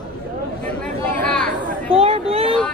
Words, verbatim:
Four blue?